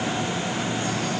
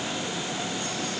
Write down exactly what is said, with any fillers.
(no speech)